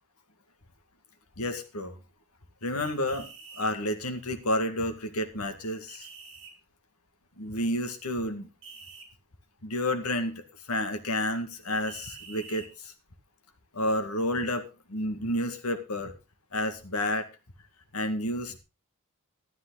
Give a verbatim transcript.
Yes, bro. Remember our legendary corridor cricket matches? We used to deodorant fa- cans as wickets or rolled up n- newspaper as bat and used